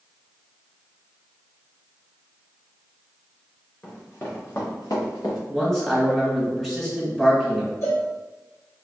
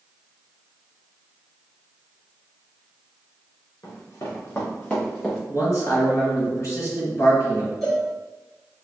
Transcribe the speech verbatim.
Once I remember the persistent barking of